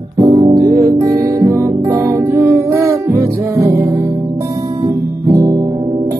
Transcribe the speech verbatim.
Depuis longtemps, Dieu me